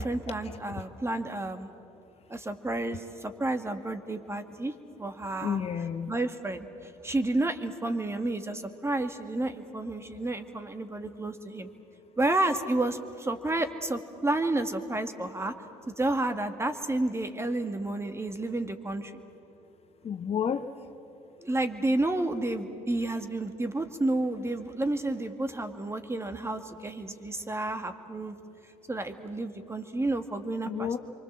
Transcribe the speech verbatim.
friend planned uh, planned um, a surprise surprise a birthday party for her Yeah. boyfriend. She did not inform him. I mean, it's a surprise. She did not inform him. She did not inform anybody close to him. Whereas he was surprise, so planning a surprise for her to tell her that that same day, early in the morning, he is leaving the country. What? Like they know they he has been they both know they let me say they both have been working on how to get his visa approved so that he could leave the country, you know, for greener What? pastures.